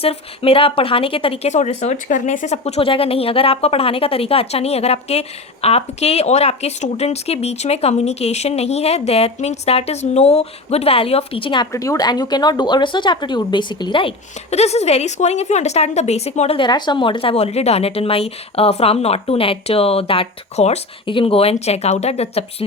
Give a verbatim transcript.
सिर्फ मेरा पढ़ाने के तरीके से और रिसर्च करने से सब कुछ हो जाएगा, नहीं। अगर आपका पढ़ाने का तरीका अच्छा नहीं है, अगर आपके आपके और आपके स्टूडेंट्स के बीच में कम्युनिकेशन नहीं है, that means that is no good value of teaching aptitude and you can not do a research aptitude basically, right. So this is very scoring if you understand the basic model. There are some models I've already done it in my uh, from not to net uh, that course. You can go and check out that. That's absolutely